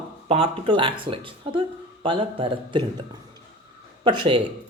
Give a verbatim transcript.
Particle accelerate അത് പല തരത്തിലുണ്ട്. പക്ഷേ